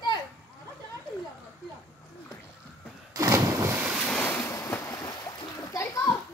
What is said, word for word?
(no speech)